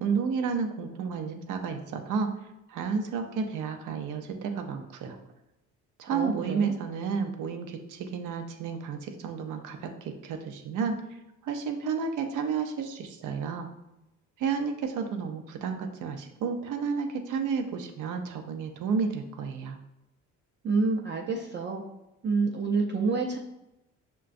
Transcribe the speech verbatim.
운동이라는 공통 관심사가 있어서 자연스럽게 대화가 이어질 때가 많고요. 첫 어, 그래? 모임에서는 모임 규칙이나 진행 방식 정도만 가볍게 익혀두시면 훨씬 편하게 참여하실 수 있어요. 회원님께서도 너무 부담 갖지 마시고 편안하게 참여해 보시면 적응에 도움이 될 거예요. 음, 알겠어. 음, 오늘 동호회